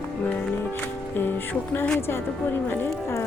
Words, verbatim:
মানে শুকনা হয়েছে এত পরিমাণে তা